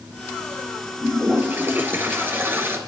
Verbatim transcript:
(no speech)